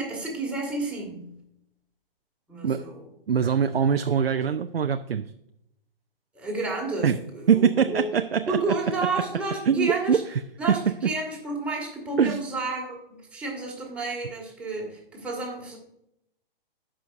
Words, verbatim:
Se quisessem, sim. Mas, mas, eu... mas homens, homens com H grande ou com H pequenos? Grande. Porque nós, nós pequenos, nós pequenos, por mais que poupemos água, que fechemos as torneiras, que, que façamos